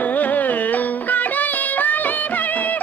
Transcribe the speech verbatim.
(no speech)